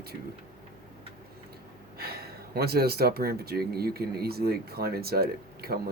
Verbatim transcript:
to. Once it has stopped rampaging, you can easily climb inside it. Come